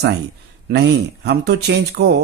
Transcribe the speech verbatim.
नहीं, हम तो चेंज को